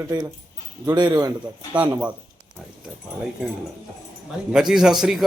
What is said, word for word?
ਜੁੜੇ ਰਹੋ ਐਂਡ ਤੱਕ। ਧੰਨਵਾਦ। ਬਚੀ ਸਤਿ ਸ੍ਰੀ ਅਕਾਲ।